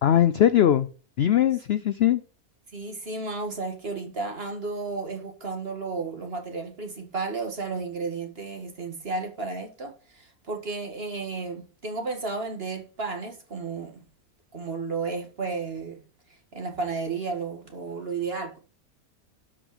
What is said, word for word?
Ah, ¿en serio? Dime, sí, sí, sí. Sí, sí, Mau, sabes que ahorita ando es buscando lo- los materiales principales, o sea, los ingredientes esenciales para esto, porque eh, tengo pensado vender panes como, como lo es pues en la panadería, lo, lo, lo ideal.